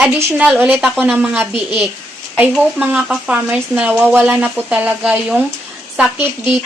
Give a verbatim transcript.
additional ulit ako ng mga biik. I hope mga ka-farmers na nawawala na po talaga yung sakit dito